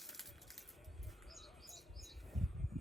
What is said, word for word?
(no speech)